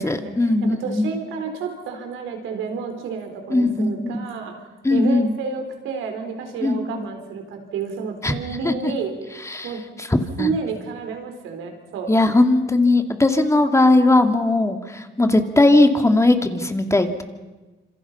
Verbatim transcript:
でも都心からちょっと離れてでも綺麗なとこに住むか、利便性良くて何かしらを我慢するかっていうその天秤にもう常に駆られますよね。そう。いや、本当に、私の場合はもう、もう絶対この駅に住みたいって